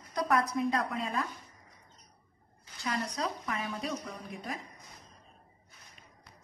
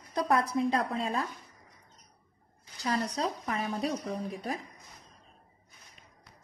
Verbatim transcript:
फक्त पाच मिनिटं आपण याला छान असं पाण्यामध्ये उकळून घेतोय।